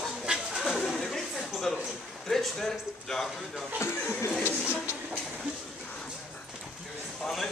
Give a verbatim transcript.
Дивіться подарунок. Три-чотири. Дякую, дякую.